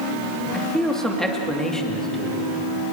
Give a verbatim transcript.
I feel some explanation is due.